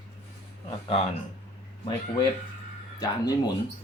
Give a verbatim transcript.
อาการไมโครเวฟจานไม่หมุน